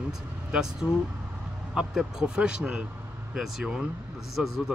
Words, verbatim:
dass du ab der Professional Version, das ist also so